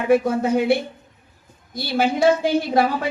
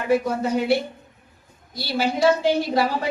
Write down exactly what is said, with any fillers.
ಮಾಡಬೇಕು ಅಂತ ಹೇಳಿ ಈ ಮಹಿಳಾ ಸ್ನೇಹಿ ಗ್ರಾಮ